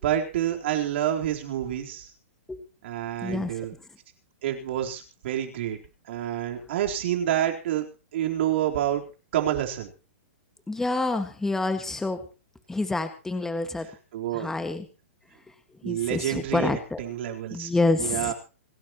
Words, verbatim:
but uh, I love his movies, and Yes, uh, yes. it was very great. And I have seen that uh, you know about Kamal Hassan. Yeah, he also his acting levels are Wow, high. He's a super legendary actor. acting levels. Yeah, Yes.